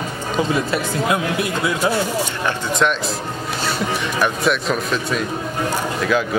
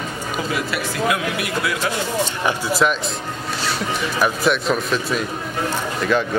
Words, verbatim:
Probably the texting him and he cleared up. After tax, after tax on the fifteenth, they got good.